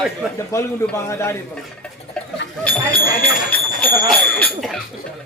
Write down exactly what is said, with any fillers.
பழுகுண்டு தாடி